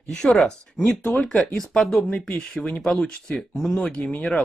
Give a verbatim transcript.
Еще раз, не только из подобной пищи вы не получите многие минералы,